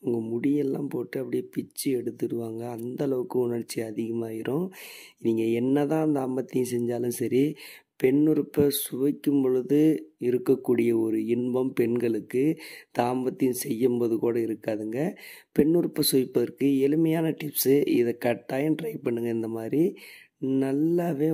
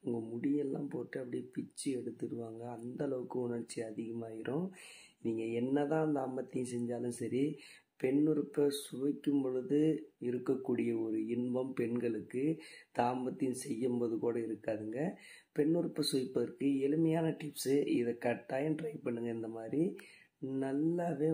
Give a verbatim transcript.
உங்கள் முடியெல்லாம் போட்டு அப்படியே பிச்சு எடுத்துடுவாங்க. அந்தளவுக்கு உணர்ச்சி அதிகமாகிடும். நீங்கள் என்ன தான் தாம்பத்தியம் செஞ்சாலும் சரி, பெண்ணுறுப்பை சுவைக்கும் பொழுது இருக்கக்கூடிய ஒரு இன்பம் பெண்களுக்கு தாம்பத்தியம் செய்யும்போது கூட இருக்காதுங்க. பெண்ணுறுப்பை சுவைப்பதற்கு எளிமையான டிப்ஸு, இதை கட்டாயம் ட்ரை பண்ணுங்கள். இந்த மாதிரி நல்லாவே